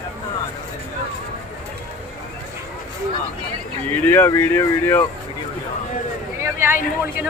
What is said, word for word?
video video video video